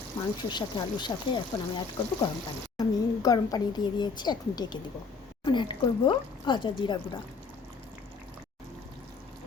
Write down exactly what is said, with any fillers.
মাংসের সাথে আলুর সাথে এখন আমি অ্যাড করবো গরম পানি। আমি গরম পানি দিয়ে দিয়েছি, এখন ঢেকে দেবো। এখন অ্যাড করবো ভাজা জিরা গুঁড়া।